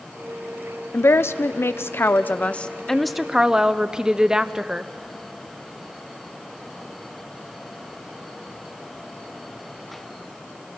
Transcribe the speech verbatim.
Embarrassment makes cowards of us, and Mister Carlyle repeated it after her.